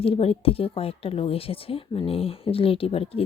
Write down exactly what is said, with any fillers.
দিদির বাড়ির থেকে কয়েকটা লোক এসেছে, মানে রিলেটিভ আর কি।